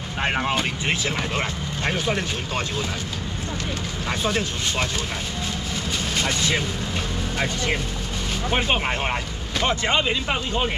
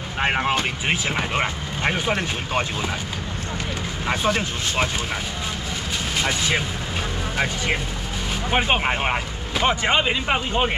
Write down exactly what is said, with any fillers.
来人哦，啉水先来倒来，来就刷顶船大一份来，来刷顶船大一份来，来一千，来一千，我你讲来好来，哦，食好袂恁百几块尔。